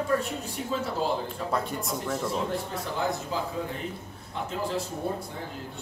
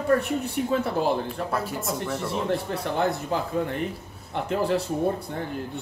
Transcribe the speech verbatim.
A partir de cinquenta dólares. Já a partir de cinquenta dólares. Da Specialized de bacana aí, até os S-Works, né? De